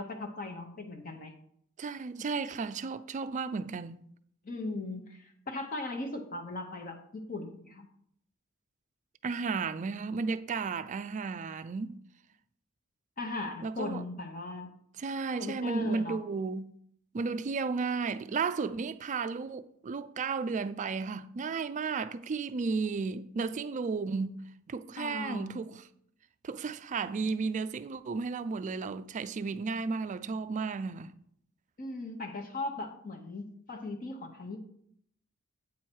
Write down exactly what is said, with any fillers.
ประทับใจเนาะเป็นเหมือนกันไหมใช่ใช่ค่ะชอบชอบมากเหมือนกันอืมประทับใจอะไรที่สุดคะเวลาไปแบบญี่ปุ่นเนี่ยค่ะอาหารไหมคะบรรยากาศอาหารอาหารแล้วก็คนแบบว่า ใช่ใช่ มัน culture มันดูเนาะมันดูเที่ยวง่ายล่าสุดนี่พาลูกลูกเก้าเดือนไปค่ะง่ายมากทุกที่มี nursing room ทุกอ่ห้างทุากทุกสถานีมี nursing room ให้เราหมดเลยเราใช้ชีวิตง่ายมากเราชอบมากค่ะอืมแต่ก็ชอบแบบเหมือน facility ของทางญี่ปุ่น